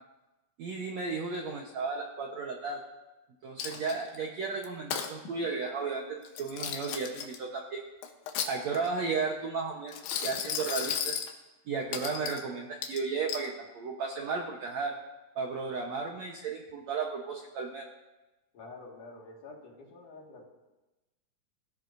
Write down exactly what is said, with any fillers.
y me dijo que comenzaba a las cuatro de la tarde. Entonces ya, ya aquí hay recomendación tuya, que obviamente yo me imagino que ya te invitó también. ¿A qué hora vas a llegar tú más o menos ya siendo realista? ¿Y a qué hora me recomiendas que yo llegue para que tampoco pase mal? Porque ajá, para programarme y ser impuntual a propósito al menos. Claro, claro, exacto. ¿Qué son las clases?